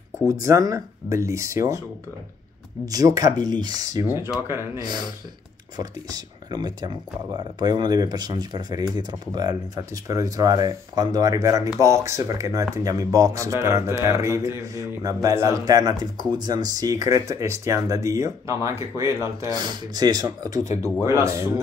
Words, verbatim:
Kuzan, bellissimo. Super. Giocabilissimo. Si gioca nel nero, sì. Fortissimo, lo mettiamo qua, guarda. Poi è uno dei miei personaggi preferiti, è troppo bello. Infatti spero di trovare, quando arriveranno i box, perché noi attendiamo i box sperando che arrivi, una bella alternative Kuzan Secret, e stiamo da Dio. No, ma anche quella alternative. Sì, sono tutte e due. Quella su